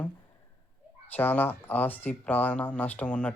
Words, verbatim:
చాలా ఆస్తి ప్రాణ నష్టం ఉన్నట్టు